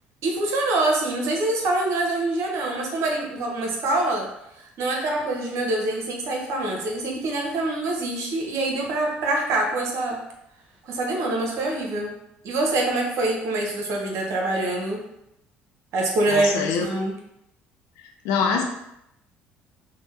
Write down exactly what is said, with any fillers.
E funcionou, assim. Não sei se eles falam inglês hoje em dia, não. Mas como era em alguma escola, não é aquela coisa de, meu Deus, eles têm que sair falando. Eles têm que entender que aquela língua existe. E aí deu pra, pra arcar com essa, com essa demanda, mas foi horrível. E você, como é que foi o começo da sua vida trabalhando? A escolha da Nossa, eu. educação? Não,